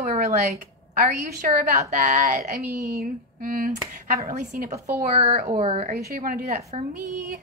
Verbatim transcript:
we were like, are you sure about that? I mean, mm, haven't really seen it before, or are you sure you want to do that for me?